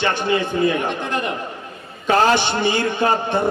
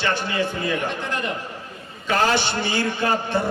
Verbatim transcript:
चाचनी सुनिएगा। कश्मीर का